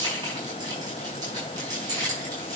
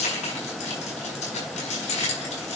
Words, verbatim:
(no speech)